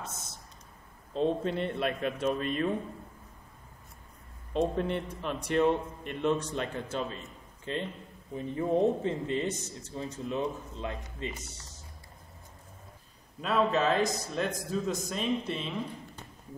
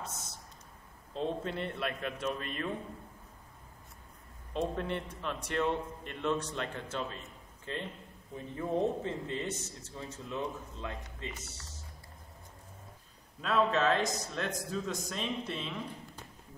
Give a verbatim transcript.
Open it like a W. Open it until it looks like a W. Okay? When you open this, it's going to look like this. Now guys, let's do the same thing